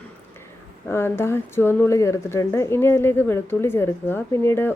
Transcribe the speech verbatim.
ദാ ചുവന്നുള്ളി ചേർത്തിട്ടുണ്ട്. ഇനി അതിലേക്ക് വെളുത്തുള്ളി ചേർക്കുക. പിന്നീട്